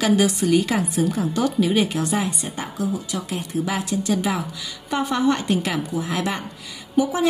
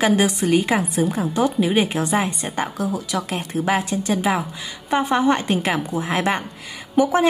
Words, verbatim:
cần được xử lý càng sớm càng tốt, nếu để kéo dài sẽ tạo cơ hội cho kẻ thứ ba chen chân vào và phá hoại tình cảm của hai bạn. Mối quan hệ